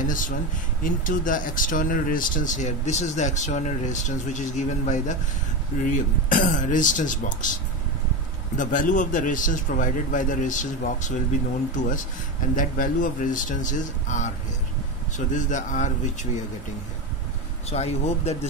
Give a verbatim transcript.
minus one into the external resistance here. This is the external resistance which is given by the re resistance box. The value of the resistance provided by the resistance box will be known to us, and that value of resistance is R here. So this is the R which we are getting here. So I hope that this